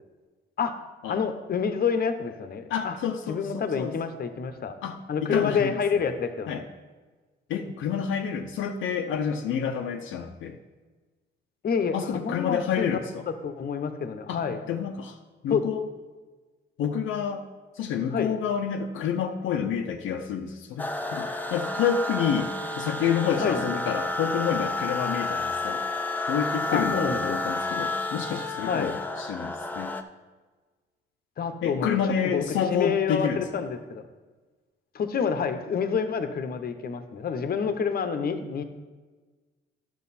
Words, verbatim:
あ、あの、海沿いのやつですよね。あ、そあ、うそう自分も多分そうそうです。行きました、行きました。あ、あの、車いたんですね。で入れるやつですよね。はい。え、車で入れるそれって、あれじゃないですか、新潟のやつじゃなくて。いえいえ、あそこで川車で入れるんですか？だったと思いますけどね。はあ、い。でもなんか、向そう、こう、僕が、確かに向こうはい。側になんか車っぽいの見えた気がするんですよ。それって、なんか遠くに、砂丘の方でじゃあ遊はい。ぶから、遠くの方になんか車見えたんですよ。どうやって来てるんあ、そうだろうと思ったんなんですよ。ですけど、もしかしてそれかはい。もしれないですね。え、だと思います。ちょっと車で僕、地走行でき名は忘れるんですか？たんですけど、途中まで、はい、海沿いまで車で行けますね。ただ自分の車、あの、に、に